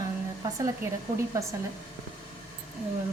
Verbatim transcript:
பசலைக்கீரை, கொடி பசலை